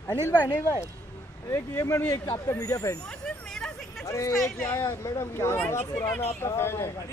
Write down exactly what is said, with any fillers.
अनिल भाई अनिल भाई एक ये मैडम एक आपका मीडिया फ्रेंड, अरे क्या है मैडम, क्या पुराना आपका फैन है।